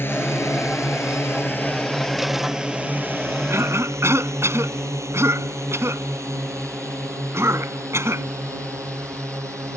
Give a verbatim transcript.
(no speech)